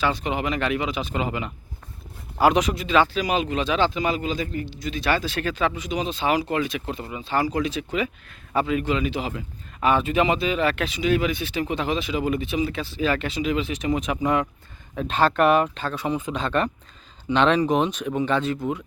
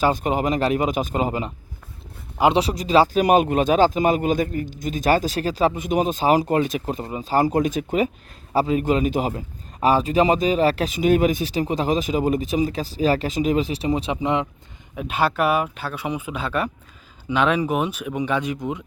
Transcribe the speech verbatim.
Charge করা হবে না, গাড়ি ভাড়া চার্জ করা হবে না। আর দর্শক যদি রাত্রে মালগুলো যায়, রাত্রে মালগুলো যদি যায় তো সেক্ষেত্রে আপনি শুধুমাত্র সাউন্ড কোয়ালিটি চেক করতে পারবেন, সাউন্ড কোয়ালিটি চেক করে আপনি ইটগুলো নিতে হবে। আর যদি আমাদের ক্যাশ অন ডেলিভারি সিস্টেম কোথায় কোথায় সেটা বলে দিচ্ছি। আমাদের cash cash on delivery system হচ্ছে আপনার ঢাকা ঢাকা সমস্ত ঢাকা, নারায়ণগঞ্জ এবং গাজীপুর